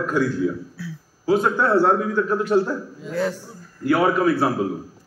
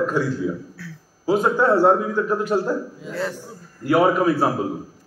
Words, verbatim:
खरीद लिया, हो सकता है हजार बीवी तक का तो चलता है। yes. या और कम एग्जाम्पल दो,